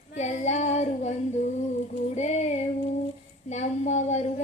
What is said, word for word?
ಎಲ್ಲರೂ ಒಂದು ಗೂಡೆವು ನಮ್ಮವರು